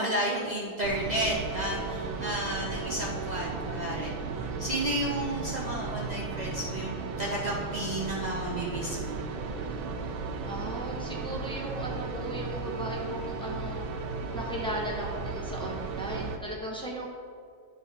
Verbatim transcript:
wala yung internet na, na ng isang buwan, kunwari. Sino yung sa mga online friends mo yung talagang pinaka-mamimiss mo? Ah, siguro yung ano ko, yung babae kong ano, nakilala lang ko din sa online. Talagang siya yung